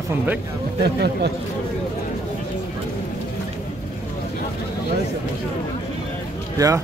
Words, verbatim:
Von weg. Ja.